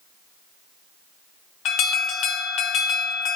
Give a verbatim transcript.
(no speech)